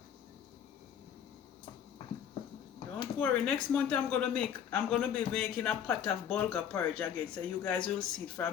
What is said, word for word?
Don't worry, next month I'm gonna make I'm gonna be making a pot of bulgur porridge again, so you guys will see it from